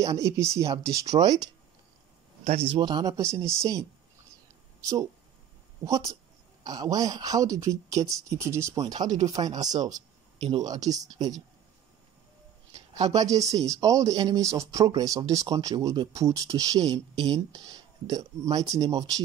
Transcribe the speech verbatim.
and A P C have destroyed. That is what another person is saying. So, what, uh, why, how did we get into this point? How did we find ourselves, you know, at this stage? Agbaje says, all the enemies of progress of this country will be put to shame in the mighty name of Jesus.